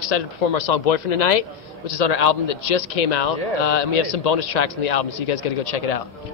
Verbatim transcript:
Excited to perform our song Boyfriend tonight, which is on our album that just came out, uh, and we have some bonus tracks on the album, so you guys got to go check it out.